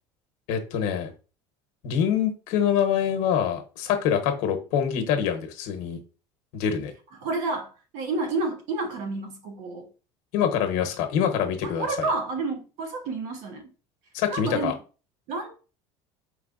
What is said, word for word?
えっとね、リンクの名前は、さくらかっこ六本木イタリアンで普通に出るね。これだ。え、今今今から見ます、ここを。今から見ますか？今から見てあ、ください。これか。あ、でも、これさっき見ましたね。さっき見たか？なんかでも、らん